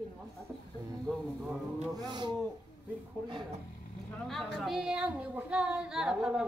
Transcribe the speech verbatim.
Monggo monggo. Kowe mau korea. Ah, tapi yang niku ka